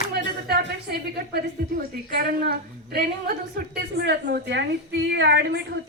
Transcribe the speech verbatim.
मध्ये तर त्यापेक्षा बिकट परिस्थिती होती, कारण ट्रेनिंग मधून सुट्टीच मिळत नव्हती आणि ती ऍडमिट होते